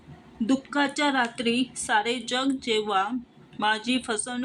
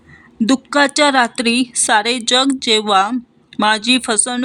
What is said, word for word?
दुःखाच्या रात्री सारे जग जेव्हा माझी फसवणूक